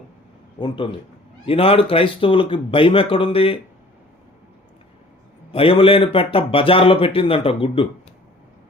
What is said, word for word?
ఉంటుంది. ఈనాడు క్రైస్తవులకి భయం ఎక్కడుంది? భయం లేని పెట్ట బజార్లో పెట్టిందంట గుడ్డు.